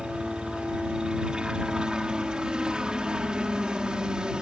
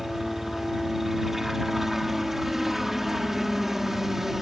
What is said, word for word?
(no speech)